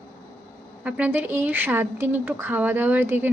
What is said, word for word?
আপনাদের এই সাত দিন একটু খাওয়া দাওয়ার দিকে